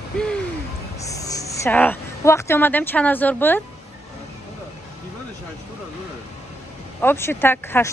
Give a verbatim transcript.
وقتی اومدم چند هزار بود؟ آبش تک